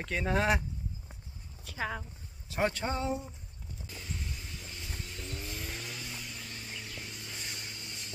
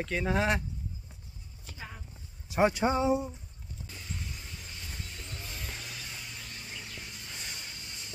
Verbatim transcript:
Again, huh? Ciao. Ciao, ciao.